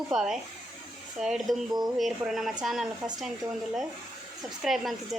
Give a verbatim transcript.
ಪಾವೆ so ಹಿಡ್ದುಂಬು ಏರ್ಪುರ ನಮ್ಮ channel first time ತೊಗೊಂಡಿಲ್ಲ subscribe ಅಂತ